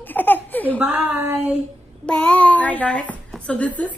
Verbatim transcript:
Bye. Bye. All right, guys. So this is